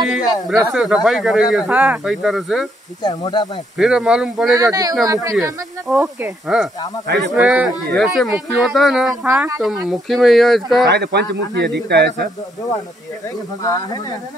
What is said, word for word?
Brush से सफाई करेंगे हाँ। सही तरह से फिर मालूम पड़ेगा कितना मुखी है। ओके हाँ। इसमें जैसे मुखी होता है ना हाँ। तो मुखी में यह इसका पंचमुखी दिखता है सर।